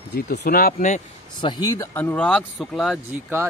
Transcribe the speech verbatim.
जी तो सुना आपने शहीद अनुराग शुक्ला जी का